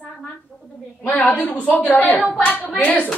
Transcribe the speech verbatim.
मैं आदि को सौ गिरा दिया। बेस